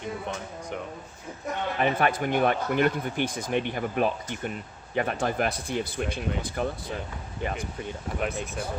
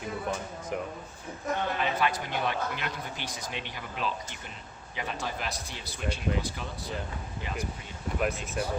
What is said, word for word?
you move on. So, and in fact, when you like when you're looking for pieces, maybe you have a block. You can you have that diversity of switching exactly. across colours. So, yeah, yeah, it's pretty advantageous.